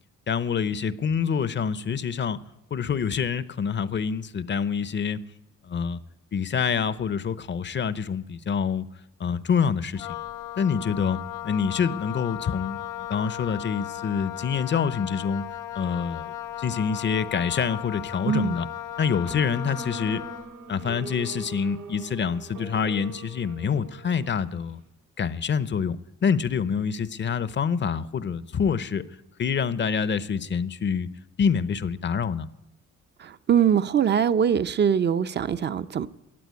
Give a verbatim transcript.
耽误了一些工作上、学习上，或者说有些人可能还会因此耽误一些呃比赛呀，或者说考试啊这种比较呃重要的事情。那你觉得，呃你是能够从你刚刚说的这一次经验教训之中，呃进行一些改善或者调整的？那有些人他其实啊发生这些事情一次两次，对他而言其实也没有太大的改善作用。那你觉得有没有一些其他的方法或者措施，可以让大家在睡前去避免被手机打扰呢？嗯，后来我也是有想一想，怎么